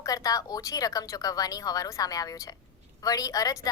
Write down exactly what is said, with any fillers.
કરતાં ઓછી રકમ ચૂકવવાની હોવાનું સામે આવ્યું છે. વળી અરજદાર